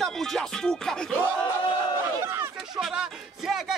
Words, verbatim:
tábua de açúcar. Você chorar, Zé H